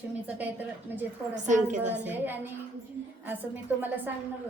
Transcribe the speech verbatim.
लक्ष्मीचं काहीतरी म्हणजे थोडंसं अनुभव आलंय आणि असं मी तुम्हाला सांगणार